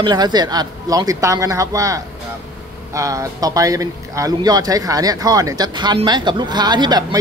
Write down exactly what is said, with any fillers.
มีราคาพิเศษอาจลองติดตามกันนะครับว่าต่อไปจะเป็นลุงยอดใช้ขาเนี่ยทอดเนี่ยจะทันไหมกับลูกค้าที่แบบ